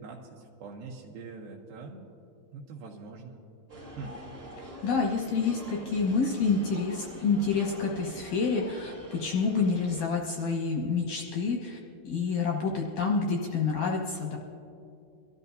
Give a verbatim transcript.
пятнадцать вполне себе это, ну, это возможно. Хм. Да, если есть такие мысли, интерес, интерес к этой сфере, почему бы не реализовать свои мечты и работать там, где тебе нравится, да,